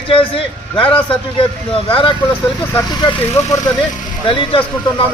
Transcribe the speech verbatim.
దయచేసి వేరే సర్టిఫికేట్ వేరే కులస్తులకు సర్టిఫికేట్ ఇవ్వకూడదని తెలియజేసుకుంటున్నాం.